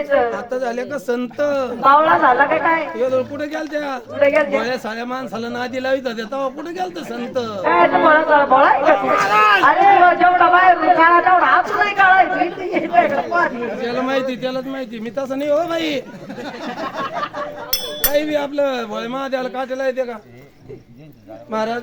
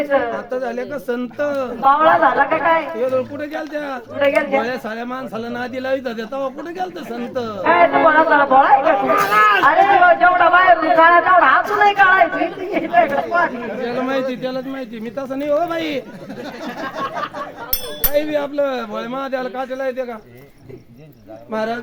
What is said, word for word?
आता झाले का संत बावळा झाला का काय हे कुठे गेलत्या गोळ्या साऱ्या माणसाला नादी लावित होत्या तेव्हा कुठे गेलत संत काय तो बोला चला बोला अरे जेवढा बाहेर काळा तेवढा हात नाही काढायची त्याला माहिती त्यालाच माहिती मी तसं नाही हो बाई काही बी आपलं भोळे महादेवाला काटेला येते का महाराज